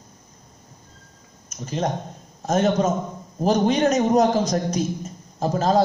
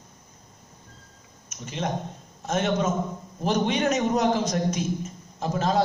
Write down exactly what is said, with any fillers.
ஓகேங்களா? அதுக்கப்புறம் ஒரு உயிரினை உருவாக்கும் சக்தி. அப்போ நாலாவது